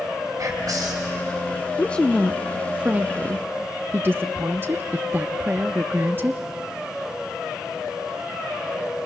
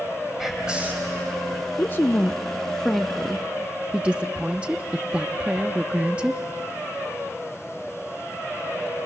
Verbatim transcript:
Would you not, frankly, be disappointed if that prayer were granted?